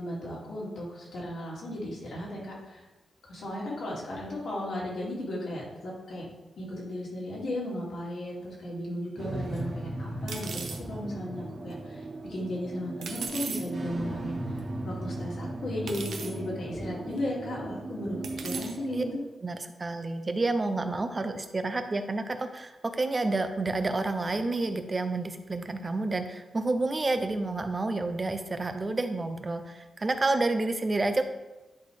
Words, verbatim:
Membantu aku untuk secara nggak langsung jadi istirahat ya, Kak. Soalnya kan kalau sekarang tuh kalau nggak ada janji juga kayak tetap kayak ngikutin diri sendiri aja ya mau ngapain, terus kayak bingung juga bareng-bareng pengen apa gitu. Tapi kalau misalnya aku kayak bikin janji sama temen tuh bisa juga ngurangin waktu stres aku ya, jadi tiba-tiba kayak istirahat juga ya, Kak. Wah, aku baru kepikiran sih kayak Iya, gitu. benar sekali. Jadi ya mau nggak mau harus istirahat ya, karena kan, oh oke ini ada udah ada orang lain nih gitu yang mendisiplinkan kamu dan menghubungi ya, jadi mau nggak mau ya udah istirahat dulu deh ngobrol. Karena kalau dari diri sendiri aja